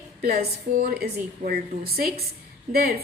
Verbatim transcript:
plus four is equal to six. Therefore,